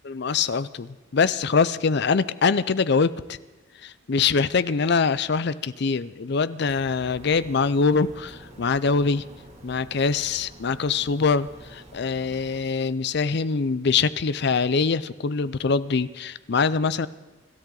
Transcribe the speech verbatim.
المقص اوتو. بس خلاص كده، انا ك... انا كده جاوبت. مش محتاج ان انا اشرح لك كتير. الواد ده جايب معاه يورو، معاه دوري، معاه كاس، معاه كاس سوبر. آه مساهم بشكل فاعلية في كل البطولات دي. معاه ده مثلا